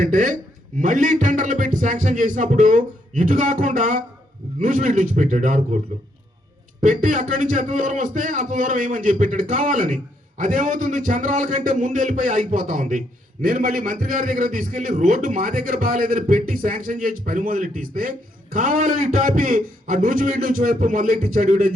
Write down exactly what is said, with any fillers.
అంటే మళ్ళీ టెండర్లు పెట్టి శాంక్షన్ చేసినప్పుడు ఇటు కాకుండా నూజివీడు నుంచి పెట్టాడు ఆరు కోట్లు పెట్టి అక్కడి నుంచి ఎంత దూరం వస్తే అంత దూరం ఏమని చెప్పి పెట్టాడు కావాలని. అదేమవుతుంది, చంద్రాల కంటే ముందు వెళ్ళిపోయి ఆగిపోతా ఉంది. నేను మళ్ళీ మంత్రి గారి దగ్గర తీసుకెళ్లి రోడ్డు మా దగ్గర బాగాలేదని పెట్టి శాంక్షన్ చేసి పని మొదలెట్టిస్తే కావాలని టాపి ఆ నూజివీడు నుంచి వైపు మొదలెట్టించాడు.